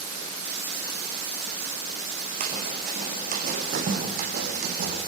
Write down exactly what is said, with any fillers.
(no speech)